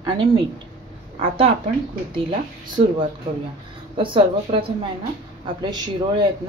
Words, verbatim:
आणि मीठ। आता आपण कृतीला सुरुवात करूया। तर सर्वप्रथम आहे ना आपले शिरोळे आहेत ना